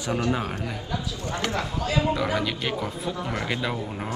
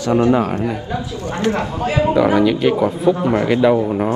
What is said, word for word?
sao nó nở này. Đó là những cái quả phúc mà cái đầu nó